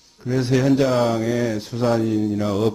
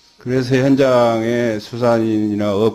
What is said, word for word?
그래서 현장에 수사인이나 업